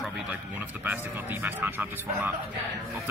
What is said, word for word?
probably like one of the best, if not the best hand trap this format. Up